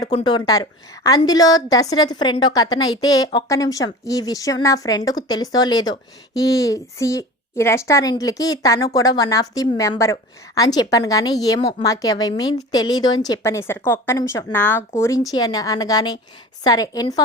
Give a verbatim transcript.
మాట్లాడుకుంటూ ఉంటారు. అందులో దశరథ్ ఫ్రెండ్ ఒక అతను అయితే, ఒక్క నిమిషం, ఈ విషయం నా ఫ్రెండ్కు తెలుసో లేదో, ఈ సి ఈ రెస్టారెంట్లకి తను కూడా వన్ ఆఫ్ ది మెంబరు అని చెప్పాను. కానీ ఏమో మాకేమీ తెలీదు అని చెప్పనేసరికి, ఒక్క నిమిషం నా గురించి అని అనగానే, సరే ఇన్ఫార్మ్